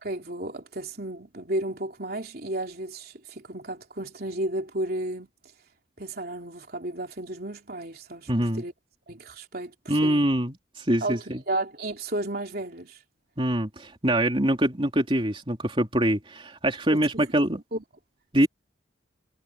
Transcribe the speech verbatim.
ok, vou, apetece-me beber um pouco mais e às vezes fico um bocado constrangida por uh, pensar, ah, não vou ficar bêbada à frente dos meus pais, sabes? Por Uhum. ter meio que respeito por serem Hum, sim, sim, sim. autoridade e pessoas mais velhas. Hum. Não, eu nunca, nunca tive isso, nunca foi por aí. Acho que foi Eu mesmo tive aquele. tipo, Diz?